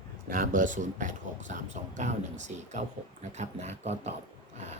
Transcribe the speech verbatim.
นะเบอร์ศูนย์ แปด หก สาม สอง เก้า หนึ่ง สี่ เก้า หกนะครับนะก็ตอบ